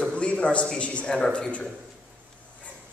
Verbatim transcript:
to believe in our species and our future.